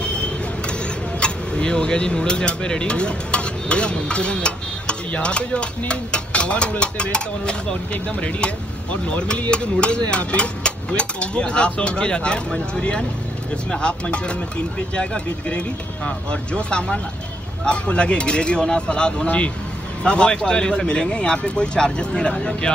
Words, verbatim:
तो ये हो गया जी नूडल्स यहाँ पे रेडी। भैया मंचूरियन है यहाँ पे, जो अपनी तवा नूडल्स थे, वेज तवा नूडल्स उनके एकदम रेडी है। और नॉर्मली ये जो नूडल्स है यहाँ पे वो एक कॉम्बो के साथ सर्व किए जाते हैं। मंचूरियन जिसमें हाफ मंचूरियन में तीन पीस जाएगा विद ग्रेवी। हाँ। और जो सामान आपको लगे, ग्रेवी होना, सलाद होना, सब आपको अवेलेबल मिलेंगे। यहाँ पे कोई चार्जेस नहीं रखते।